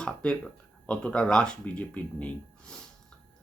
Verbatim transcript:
হাতের অতটা রাশ বিজেপির নেই।